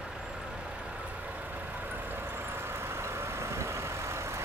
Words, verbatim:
(no speech)